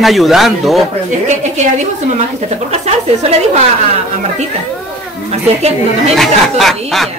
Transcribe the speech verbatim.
ayudando. Es que, es que ya dijo su mamá que usted está por casarse, eso le dijo a, a, a Martita. Así es que no nos ha invitado todavía.